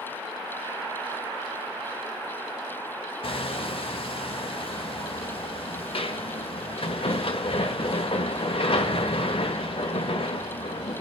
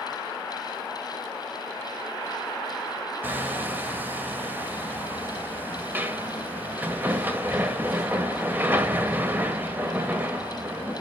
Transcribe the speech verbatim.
(no speech)